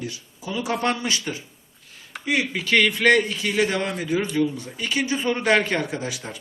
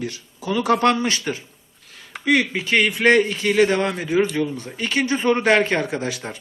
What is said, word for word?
bir. Konu kapanmıştır. Büyük bir keyifle iki ile devam ediyoruz yolumuza. İkinci soru der ki arkadaşlar.